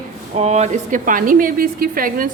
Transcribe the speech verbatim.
और इसके पानी में भी इसकी फ्रेगरेंस